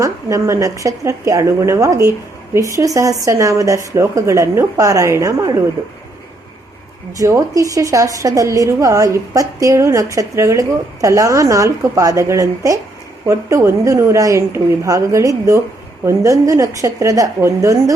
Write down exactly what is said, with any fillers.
ನಮ್ಮ ನಕ್ಷತ್ರಕ್ಕೆ ಅನುಗುಣವಾಗಿ ವಿಷ್ಣು ಸಹಸ್ರನಾಮದ ಶ್ಲೋಕಗಳನ್ನು ಪಾರಾಯಣ ಮಾಡುವುದು. ಜ್ಯೋತಿಷ್ಯ ಶಾಸ್ತ್ರದಲ್ಲಿರುವ ಇಪ್ಪತ್ತೇಳು ನಕ್ಷತ್ರಗಳಿಗೂ ತಲಾ ನಾಲ್ಕು ಪಾದಗಳಂತೆ ಒಟ್ಟು ಒಂದು ನೂರ ಎಂಟು ವಿಭಾಗಗಳಿದ್ದು, ಒಂದೊಂದು ನಕ್ಷತ್ರದ ಒಂದೊಂದು